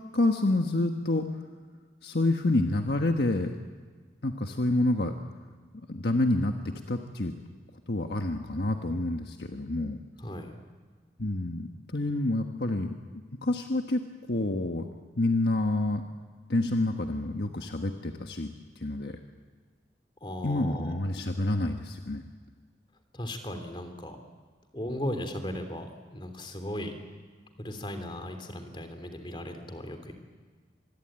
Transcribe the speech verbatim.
干そのずっとそういうふうに流れでなんかそういうものがダメになってきたっていうことはあるのかなと思うんですけれども、はい、うん、というのもやっぱり昔は結構みんな電車の中でもよく喋ってたしっていうので、今はあんまり喋らないですよね。確かになんか大声で喋ればなんかすごいうるさいなあいつらみたいな目で見られるとはよく